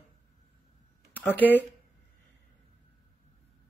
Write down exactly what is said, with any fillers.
Okay?